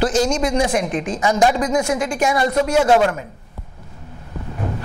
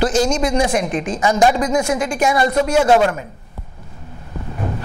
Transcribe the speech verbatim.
to any business entity, and that business entity can also be a government.